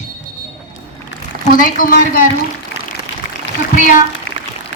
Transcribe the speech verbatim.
ఉదయ్ కుమార్ గారు, సుప్రియ